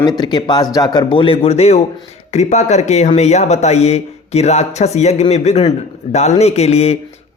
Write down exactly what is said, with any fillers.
मित्र के पास जाकर बोले, गुरुदेव कृपा करके हमें यह बताइए कि राक्षस यज्ञ में विघ्न डालने के लिए